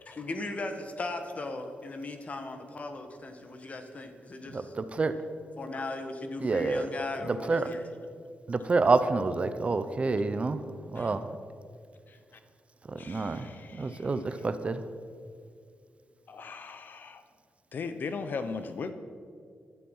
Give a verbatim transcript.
Give me you guys' thoughts though. In the meantime, on the Paulo extension, what you guys think? Is it just the, the player formality? What you do for yeah, a young guy? The player, the player option was like, oh, okay, you know, well, but nah, it was it was expected. They they don't have much whip.